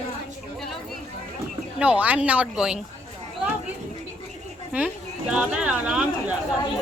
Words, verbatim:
No, I'm not going. Hmm?